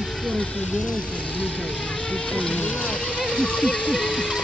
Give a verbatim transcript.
Скоро собирайся,